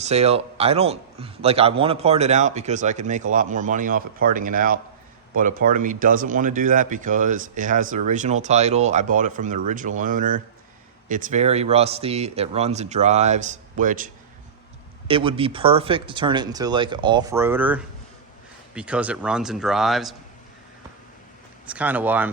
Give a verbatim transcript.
sale. I don't, like, I want to part it out because I can make a lot more money off of parting it out. But a part of me doesn't want to do that because it has the original title. I bought it from the original owner. It's very rusty. It runs and drives, which it would be perfect to turn it into like an off-roader because it runs and drives. It's kind of why I'm